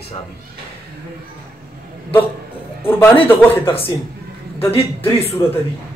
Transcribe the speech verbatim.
حسابي د قرباني د غوښې تقسیم د دې درې صورت دي.